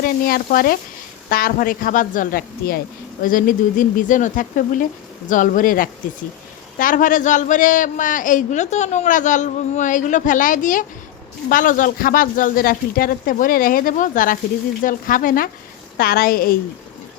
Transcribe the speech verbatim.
করে নেওয়ার পরে তারপরে খাবার জল রাখতে হয়, ওই জন্য দুই দিন ভিজানো থাকবে বলে জল ভরে রাখতেছি। তারপরে জল ভরে এইগুলো তো নোংরা জল, এইগুলো ফেলাই দিয়ে ভালো জল, খাবার জল যেটা ফিল্টারেতে ভরে রেখে দেবো। যারা ফ্রিজের জল খাবে না তারাই এই